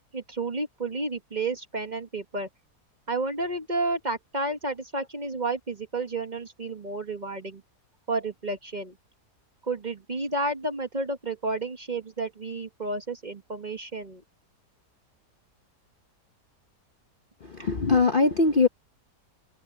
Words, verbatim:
It truly fully replaced pen and paper. I wonder if the tactile satisfaction is why physical journals feel more rewarding for reflection. Could it be that the method of recording shapes that we process information? Uh, I think you